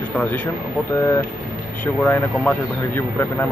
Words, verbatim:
transition, οπότε σίγουρα είναι κομμάτι του παιχνιδιού που πρέπει να